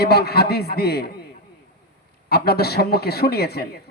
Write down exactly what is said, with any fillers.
এবং হাদিস দিয়ে আপনাদের সম্মুখে শুনিয়েছেন।